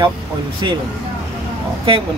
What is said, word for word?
ครับโอยูซี่เลยแค่เหมือน